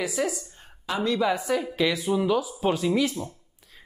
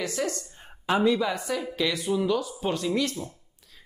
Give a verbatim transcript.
veces a mi base, que es un dos, por sí mismo.